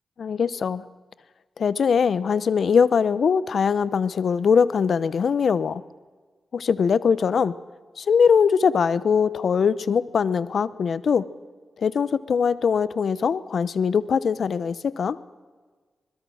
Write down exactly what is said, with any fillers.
알겠어. 대중의 관심을 이어가려고 다양한 방식으로 노력한다는 게 흥미로워. 혹시 블랙홀처럼 신비로운 주제 말고 덜 주목받는 과학 분야도 대중소통 활동을 통해서 관심이 높아진 사례가 있을까?